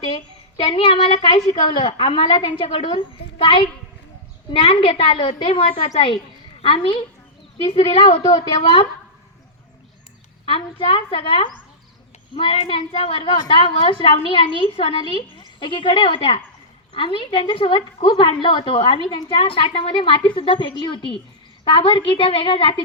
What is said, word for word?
ते त्यांनी आम्हाला काय शिकवलं, आम्हाला त्यांच्याकडून काय ज्ञान घेता आलं ते महत्त्वाचं आहे. आम्ही तिसरीला होतो तेव्हा आमचा सगळा मराठ्यांचा वर्ग होता व श्रावणी आणि सोनाली एकीकडे होत्या. आम्ही त्यांच्यासोबत खूप भांडलो होतो. आम्ही त्यांच्या ताटामध्ये माती सुद्धा फेकली होती. का बरं की त्या वेगळ्या जाती